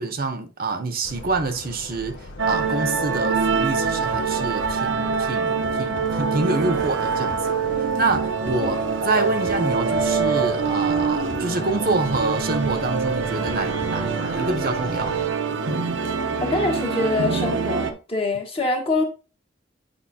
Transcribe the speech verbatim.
本上啊、呃，你习惯了，其实啊、呃，公司的福利其实还是挺挺挺挺挺有诱惑的这样子。那我再问一下你哦，就是呃，就是工作和生活当中，你觉得哪哪哪一个比较重要？我当然是觉得生活，对，虽然工